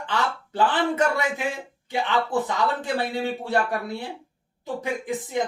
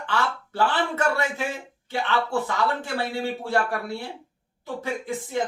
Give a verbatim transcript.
आप प्लान कर रहे थे कि आपको सावन के महीने में पूजा करनी है, तो फिर इससे